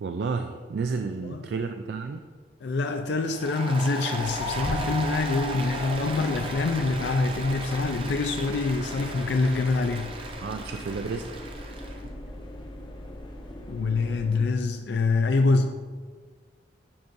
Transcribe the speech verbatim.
والله نزل التريلر بتاعه. لا التريلر لسه ما نزلش، بس بصراحه الفيلم ده بيقولوا من من اكبر الافلام اللي اتعملت، لان بصراحه الانتاج الصوري صرف مكلف جامد عليه. اه انت شفت ولاد رزق؟ ولاد رزق آه اي جزء؟